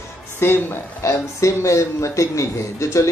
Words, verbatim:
same same technique है जो चली